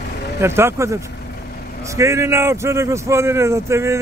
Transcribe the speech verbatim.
Jer tako da... Skini naočare, gospodine, da te vidim.